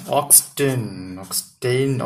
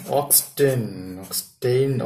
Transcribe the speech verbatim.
Oxten, Oxten,